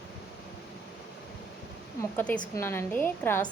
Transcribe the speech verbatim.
ముక్క తీసుకున్నానండి. క్రాస్